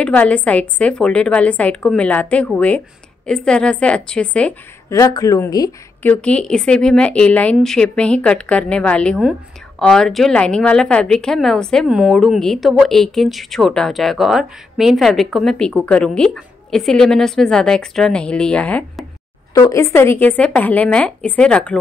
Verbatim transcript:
वाले साइड से फोल्डेड वाले साइड को मिलाते हुए इस तरह से अच्छे से रख लूँगी, क्योंकि इसे भी मैं ए लाइन शेप में ही कट करने वाली हूँ। और जो लाइनिंग वाला फैब्रिक है मैं उसे मोड़ूंगी तो वो एक इंच छोटा हो जाएगा, और मेन फैब्रिक को मैं पीको करूँगी, इसीलिए मैंने उसमें ज़्यादा एक्स्ट्रा नहीं लिया है। तो इस तरीके से पहले मैं इसे रख लूँ।